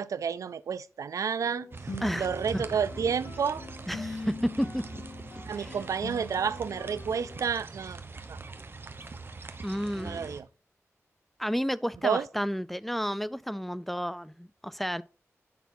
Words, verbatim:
Esto que ahí no me cuesta nada, lo reto todo el tiempo. A mis compañeros de trabajo me recuesta. No, no, mm. no lo digo. A mí me cuesta ¿Vos? bastante. No, me cuesta un montón. O sea,